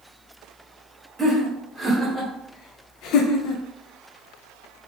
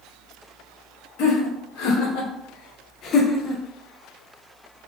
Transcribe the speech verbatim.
(no speech)